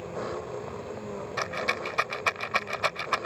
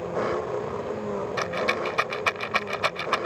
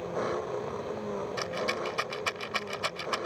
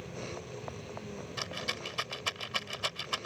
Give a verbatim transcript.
(no speech)